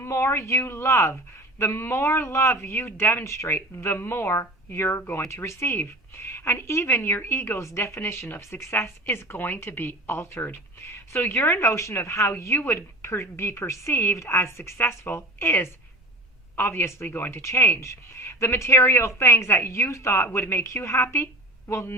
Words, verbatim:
more you love, the more love you demonstrate, the more you're going to receive. And even your ego's definition of success is going to be altered. So your notion of how you would per- be perceived as successful is obviously going to change. The material things that you thought would make you happy will